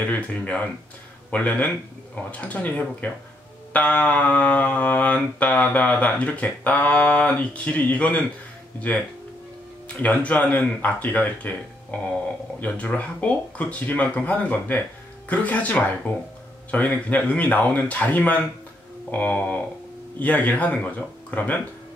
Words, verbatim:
예를 들면 원래는 어, 천천히 해볼게요. 딴, 따다다 이렇게 딴, 이 길이 이거는 이제 연주하는 악기가 이렇게 어, 연주를 하고 그 길이만큼 하는 건데, 그렇게 하지 말고 저희는 그냥 음이 나오는 자리만 어, 이야기를 하는 거죠. 그러면